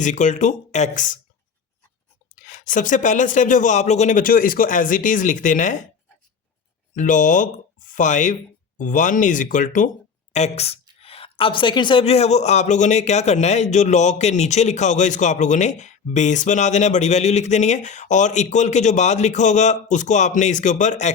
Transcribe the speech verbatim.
Is equal to x. सबसे पहला step जो वो आप लोगों ने बच्चों इसको एज इट इज लिख देना है, log five one is equal to x. अब सेकंड स्टेप जो है वो आप लोगों ने क्या करना है, जो लॉग के नीचे लिखा होगा इसको आप लोगों ने बेस बना देना है, बड़ी वैल्यू लिख देनी है, और इक्वल के जो बाद लिखा होगा उसको आपने इसके ऊपर